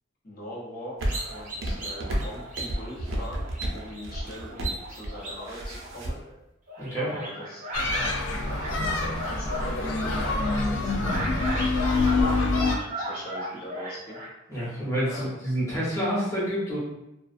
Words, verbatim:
Norwalk und äh, Mountain durchfahren, um schnell zu seiner Arbeit zu kommen. Okay. Das wahrscheinlich wieder rausgehen. Ja, weil es so diesen Tesla-Aster gibt und